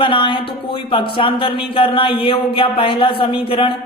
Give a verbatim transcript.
बना है तो कोई पक्षांतर नहीं करना। ये हो गया पहला समीकरण।